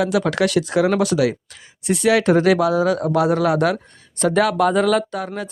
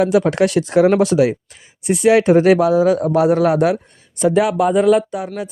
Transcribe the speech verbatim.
चा फटका शेतकऱ्यांना बसत आहे. सीसीआय ठरत आहे बाजार बाजाराला आधार. सध्या बाजाराला तारण्याचा